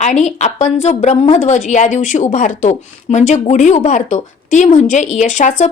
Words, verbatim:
आणि आपण जो ब्रह्मध्वज या दिवशी उभारतो म्हणजे गुढी उभारतो ती म्हणजे यशाचं